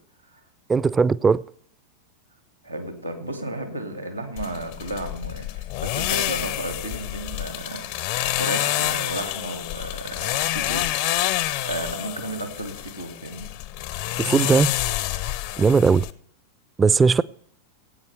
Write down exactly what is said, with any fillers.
انت تحب الطرب؟ بحب الطرب. بص انا بحب اللحمه كلها عموما يعني، بس انت مثلا لو خيرتني ما بين آه، فراخ لحمه سي فود، آه، ممكن اميل اكتر للسي فود، فاهمني؟ الفود ده جامد قوي، بس مش فاهم.